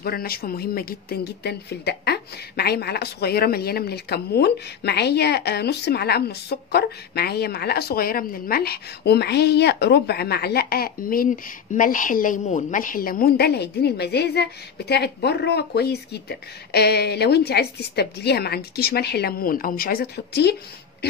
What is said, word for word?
الكزبره الناشفه مهمه جدا جدا في الدقه. معايا معلقه صغيره مليانه من الكمون، معايا نص معلقه من السكر، معايا معلقه صغيره من الملح، ومعايا ربع معلقه من ملح الليمون. ملح الليمون ده اللي هيديني المزازه بتاعت بره كويس جدا. آه لو انت عايزه تستبدليها ما عندكيش ملح الليمون او مش عايزه تحطيه